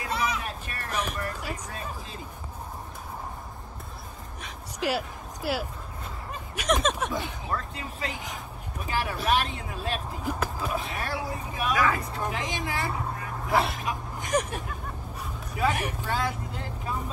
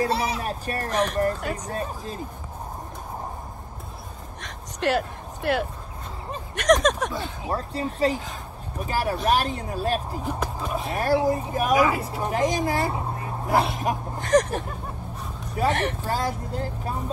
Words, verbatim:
Get him on that chair over at Rec City. Spit, spit. Work them feet. We got a righty and a lefty. There we go. Nice. Stay in there. Do I get fries with that combo?